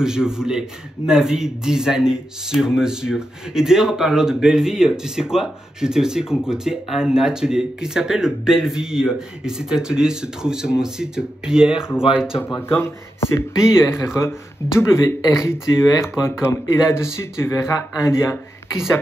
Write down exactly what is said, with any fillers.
je voulais, ma vie designée sur mesure. Et d'ailleurs, en parlant de belle vie, tu sais quoi? Je t'ai aussi concocté un atelier qui s'appelle Belle Vie. Et cet atelier se trouve sur mon site pierre writer point com. C'est P R R E W R I T E R point com. Et là-dessus, tu verras un lien qui s'appelle